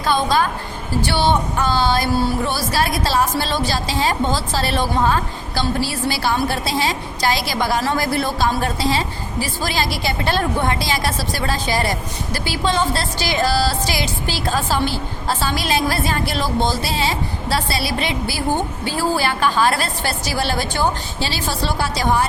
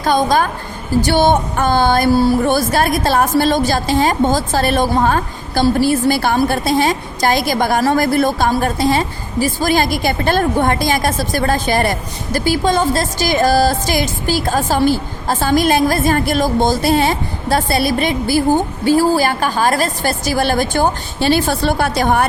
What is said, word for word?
देखा होगा जो रोज़गार की तलाश में लोग जाते हैं, बहुत सारे लोग वहाँ कंपनीज़ में काम करते हैं, चाय के बागानों में भी लोग काम करते हैं। दिसपुर यहाँ की कैपिटल और गुवाहाटी यहाँ का सबसे बड़ा शहर है। The people of the state speak Asami, Asami language यहाँ के लोग बोलते हैं। द सेलिब्रेट बिहू, बिहू यहाँ का हार्वेस्ट फेस्टिवल है बच्चों, यानी फसलों का त्यौहार